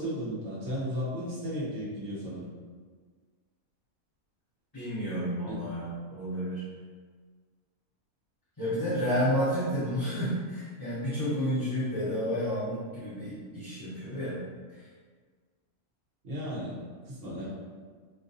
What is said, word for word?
durumda. Trend uzatmak istemeyip direkt gidiyor sanırım. Bilmiyorum vallahi ya. Olabilir. Ya bir de Real Madrid de bunu yani birçok oyuncuyu bedavaya almak gibi bir iş yapıyor ya. Yani kısmen evet.